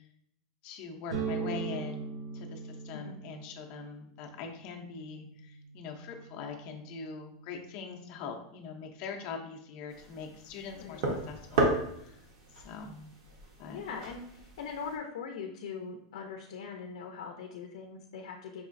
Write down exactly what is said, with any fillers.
to work my way in to the system and show them that I can be, you know, fruitful. I can do great things to help, you know, make their job easier, to make students more successful. So, but Yeah, and and in order for you to understand and know how they do things, they have to give